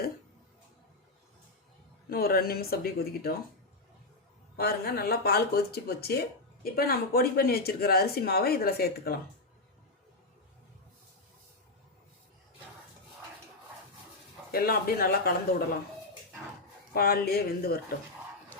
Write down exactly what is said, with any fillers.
இன்னும் ஒரு ரெண்டு நிமிஷம் அப்படியே கொதிக்கிட்டோம். பாருங்கள், நல்லா பால் கொதிச்சு போச்சு. இப்போ நம்ம பொடி பண்ணி வச்சுருக்கிற அரிசி மாவை இதில் சேர்த்துக்கலாம். எல்லாம் அப்படியே நல்லா கலந்து விடலாம். பால்லையே வெந்து வரட்டும்.